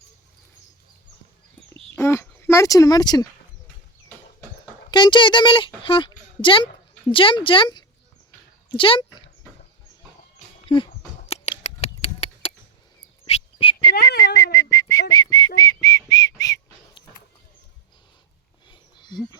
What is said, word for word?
ಹಾಂ ಮಡಚಿನು ಮಡಚಿನು ಕೆಂಚು ಇದ್ದ ಮೇಲೆ ಹಾಂ ಜಂಪ್ ಜಂಪ್ ಜಂಪ್ ಜಂಪ್ ಹ್ಞೂ